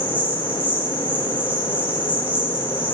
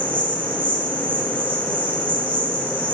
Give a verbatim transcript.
(no speech)